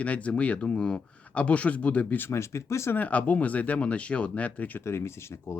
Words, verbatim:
кінець зими, я думаю, або щось буде більш-менш підписане, або ми зайдемо на ще одне три-чотири місячне коло.